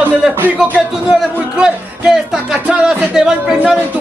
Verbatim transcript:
Donde le explico que tú no eres muy cruel, que esta cachada se te va a impregnar en tu